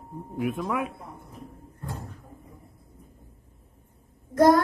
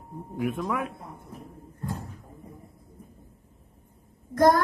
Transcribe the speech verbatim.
也是卖。